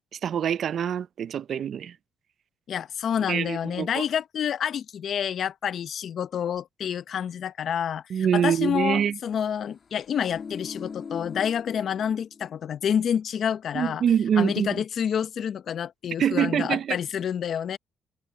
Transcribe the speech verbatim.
した方がいいかなってちょっと今ね。いや、そうなんだよね。大学ありきでやっぱり仕事っていう感じだから、私もその、いや、今やってる仕事と大学で学んできたことが全然違うから、アメリカで通用するのかなっていう不安があったりするんだよね。